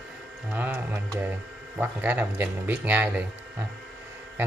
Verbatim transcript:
Đó, mình về bắt một cái là mình nhìn mình biết ngay liền ha.